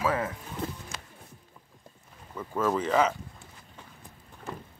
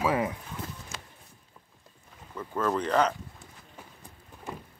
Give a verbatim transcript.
Man, look where we at.